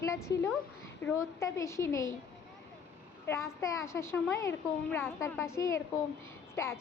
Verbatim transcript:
মেঘলা ছিল, রোদটা বেশি নেই। রাস্তায় আসার সময় এরকম রাস্তার পাশেই এরকম স্ট্যাচু